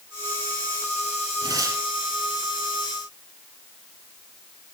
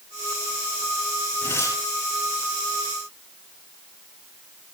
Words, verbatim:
(no speech)